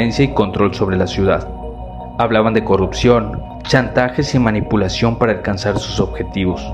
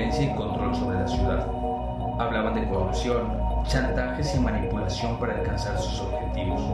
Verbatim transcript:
y control sobre la ciudad. Hablaban de corrupción, chantajes y manipulación para alcanzar sus objetivos.